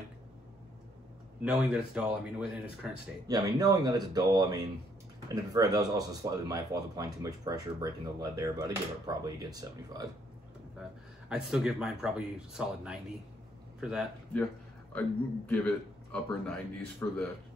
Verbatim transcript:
knowing that it's dull, I mean, in its current state. Yeah, I mean, knowing that it's dull, I mean, and to be fair, that was also slightly my fault applying too much pressure, breaking the lead there, but I'd give it probably a good seventy-five. Uh, I'd still give mine probably a solid ninety for that. Yeah, I'd give it upper nineties for the